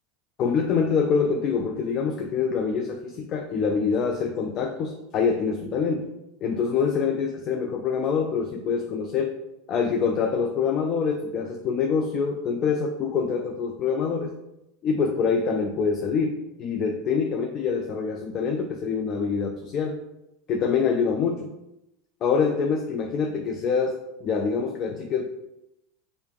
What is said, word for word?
Completamente de acuerdo contigo, porque digamos que tienes la belleza física y la habilidad de hacer contactos, ahí ya tienes tu talento. Entonces no necesariamente tienes que ser el mejor programador, pero sí puedes conocer al que contrata a los programadores, tú te haces tu negocio, tu empresa, tú contratas a los programadores y pues por ahí también puedes salir. Y de, técnicamente ya desarrollas un talento que sería una habilidad social, que también ayuda mucho. Ahora el tema es que imagínate que seas, ya digamos que la chica